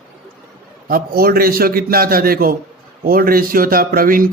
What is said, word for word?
अब old ratio कितना था, देखो ओल्ड रेशियो था प्रवीण